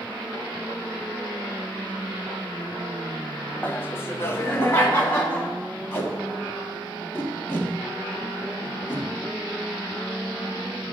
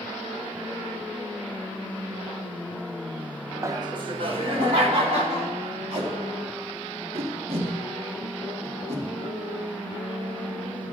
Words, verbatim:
(no speech)